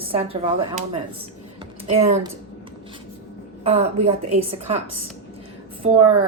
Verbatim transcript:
center of all the elements. And uh, we got the Ace of Cups. For